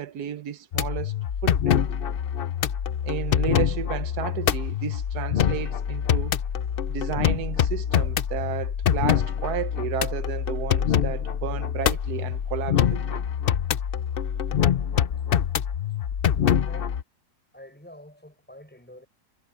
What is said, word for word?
that leave the smallest footprint. In leadership and strategy, this translates into designing systems that last quietly rather than the ones that burn brightly and collapse quickly. That idea of a quiet endurance